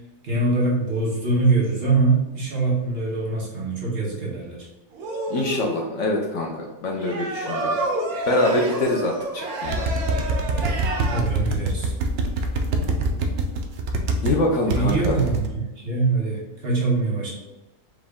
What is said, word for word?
genel olarak bozduğunu görürüz ama inşallah bunda öyle olmaz kanka. Çok yazık ederler. İnşallah. Evet kanka. Ben de öyle düşünüyorum. Beraber gideriz artık çıktığında. Bakalım gideriz. İyi bakalım kanka. İyi bakalım. Hadi kaçalım yavaştan.